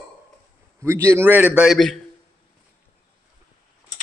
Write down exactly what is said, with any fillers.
We getting ready, baby.